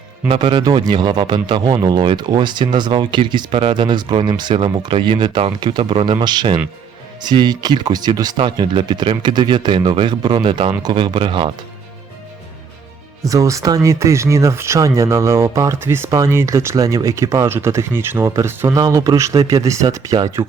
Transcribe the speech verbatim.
Напередодні глава Пентагону Ллойд Остін назвав кількість переданих Збройним силам України танків та бронемашин. Цієї кількості достатньо для підтримки дев'яти нових бронетанкових бригад. За останні тижні навчання на «Леопард» в Іспанії для членів екіпажу та технічного персоналу пройшли п'ятдесят п'ять українців.